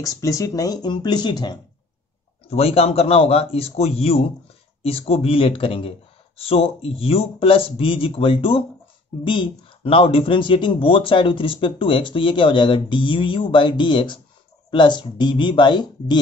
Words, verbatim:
Explicit नहीं implicit हैं, तो वही काम करना होगा। इसको u इसको b लेट करेंगे। सो u plus b is equal to b। Now differentiating both side with respect to x, तो ये क्या हो जाएगा, du by D x plus db by D